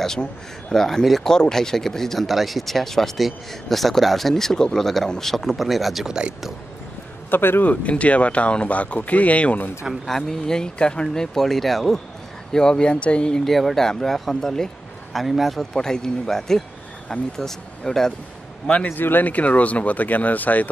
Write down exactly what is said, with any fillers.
छौँ र हामीले कर उठाइसकेपछि जनतालाई शिक्षा स्वास्थ्य जस्ता कुराहरू चाहिँ निःशुल्क उपलब्ध गराउन सक्नुपर्ने राज्यको दायित्व हो। तपाईहरु इन्डियाबाट आउनु भएको कि यही हुनुहुन्छ? हामी यही काठमाडौँमै पढिरा हो। यो अभियान चाहिँ इन्डियाबाट हाम्रो आफन्तले हामी मार्फत पठाइदिनु भएको थियो। हामी त एउटा मानिसज्यूलाई नि किन रोज्नु भयो त ज्ञान साहित्य